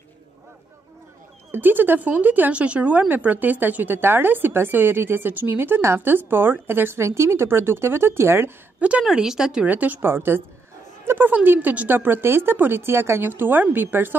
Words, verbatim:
Ditët e fundit janë shoqëruar me protesta qytetare si pasojë e rritjes së çmimit të naftës, por edhe shtrëngtimit të produkteve të tjerë, veçanërisht atyre të shportës. Në përfundim të çdo proteste, policia ka njoftuar mbi persona